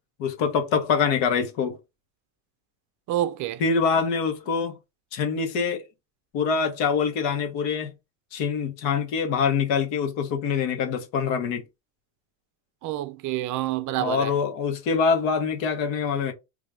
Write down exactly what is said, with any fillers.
उसको तब तक पकाने का राइस को। ओके। फिर बाद में उसको छन्नी से पूरा चावल के दाने पूरे छीन छान के बाहर निकाल के उसको सूखने देने का दस पंद्रह मिनट। ओके हाँ बराबर और है। वो- उसके बाद बाद में क्या करने का मालूम है?